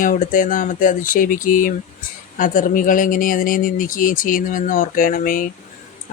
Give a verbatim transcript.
അവിടുത്തെ നാമത്തെ അധിക്ഷേപിക്കുകയും അധർമ്മികൾ എങ്ങനെ അതിനെ നിന്ദിക്കുകയും ചെയ്യുന്നുവെന്ന് ഓർക്കണമേ.